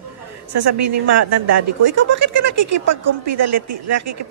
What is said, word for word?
Sasabihin ng, ng daddy ko, ikaw bakit ka nakikipag-compete, nakikipag